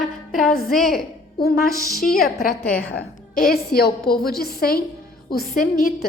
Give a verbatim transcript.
trazer o Mashiach para a terra. Esse é o povo de Sem, os semitas.